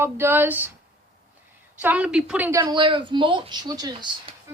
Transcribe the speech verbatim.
does. So I'm going to be putting down a layer of mulch, which is